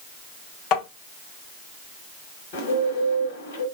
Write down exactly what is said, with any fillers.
(no speech)